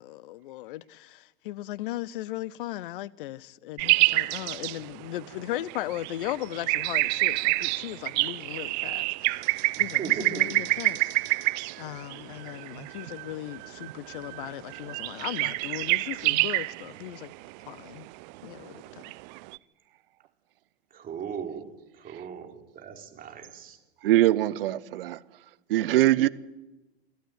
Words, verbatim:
oh Lord. He was like, no, this is really fun. I like this. And he was like, oh. And the, the, the crazy part was the yoga was actually hard as shit. Like, he, she was like moving really fast. He was like, this is really intense. Um, and then like he was like really super chill about it. Like he wasn't like, I'm not doing this. This is girl stuff. He was like, fine. We had a really good time. Cool, cool. That's nice. You get one clap for that. You, you,